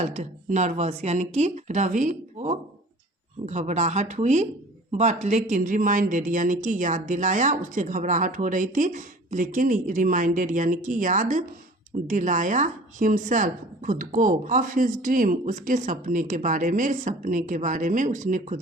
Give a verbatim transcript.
nervous यानी कि रवि को घबराहट हुई, बट लेकिन रिमाइंडेड यानी कि याद दिलाया, उससे घबराहट हो रही थी लेकिन रिमाइंडेड यानी कि याद दिलाया हिमसेल्फ खुद को ऑफ हिज ड्रीम उसके सपने के बारे में, सपने के बारे में उसने खुद